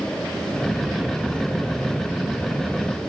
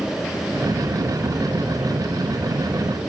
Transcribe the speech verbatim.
(no speech)